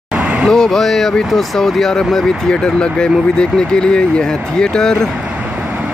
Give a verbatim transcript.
लो भाई, अभी तो सऊदी अरब में भी थिएटर लग गए मूवी देखने के लिए। ये है थिएटर।